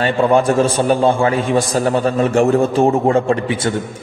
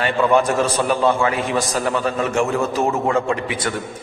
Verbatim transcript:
പ്രവാചകർ സല്ലല്ലാഹു അലൈഹി വസല്ലമ തങ്ങൾ ഗൗരവത്തോടുകൂടെ പഠിപ്പിച്ചത്